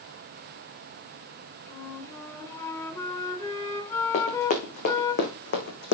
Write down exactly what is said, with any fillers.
(no speech)